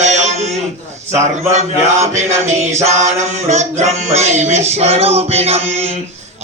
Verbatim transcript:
सर्वव्यापिनमीशानं रुद्रं वै विश्वरूपिणम्